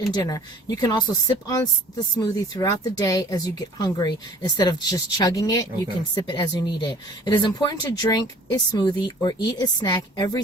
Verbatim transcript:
and dinner. You can also sip on the smoothie throughout the day as you get hungry. Instead of just chugging it, okay. you can sip it as you need it. It is important to drink a smoothie or eat a snack every